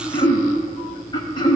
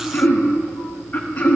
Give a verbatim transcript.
(no speech)